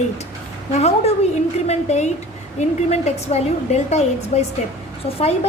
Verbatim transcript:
eight. Now how do we increment eight? Increment x value delta x by step. So five by